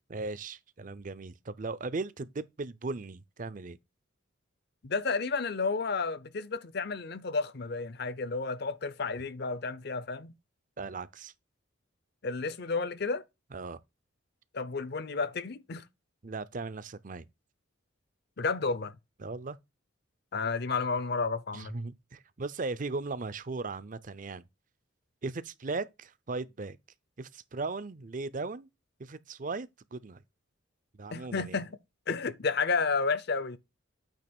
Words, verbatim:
ماشي، كلام جميل. طب لو قابلت الدب البني تعمل ايه؟ ده تقريبا اللي هو بتثبت وتعمل ان انت ضخم، باين حاجه كده، اللي هو تقعد ترفع ايديك بقى وتعمل فيها، فاهم؟ لا العكس. الاسود هو اللي كده. اه. طب والبني بقى بتجري؟ لا، بتعمل نفسك ميت. بجد والله؟ لا والله. آه دي معلومه اول مره اعرفها عامه. بص، هي في جملة مشهورة عامة يعني: if it's black fight back, if it's brown lay down, if it's white good night. ده عموما يعني. دي حاجه وحشه قوي.